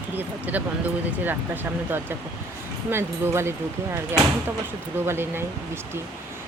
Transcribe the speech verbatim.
দিয়ে দরজাটা বন্ধ করে দিয়েছে, রাস্তার সামনে দরজা মানে ধুলোবালি ঢুকে। আর এখন তো অবশ্য ধুলোবালি নাই, বৃষ্টি